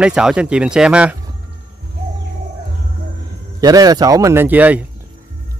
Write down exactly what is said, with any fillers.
lấy sổ cho anh chị mình xem ha. Dạ đây là sổ mình anh chị ơi.